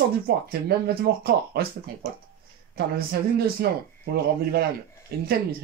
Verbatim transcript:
sans du poids, tes mêmes vêtements corps, respecte mon pote. Car dans sa ligne de sinon, pour le remplir de banane, une telle maîtrise.